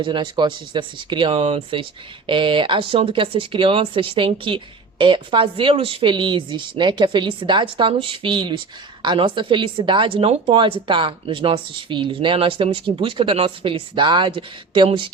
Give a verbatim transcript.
nas costas dessas crianças, é, achando que essas crianças têm que é, fazê-los felizes, né? Que a felicidade está nos filhos. A nossa felicidade não pode estar nos nossos filhos, né? Nós temos que ir em busca da nossa felicidade, temos